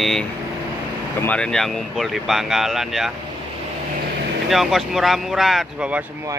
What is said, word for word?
Ini kemarin yang ngumpul di pangkalan ya. Ini ongkos murah-murah di bawah semua.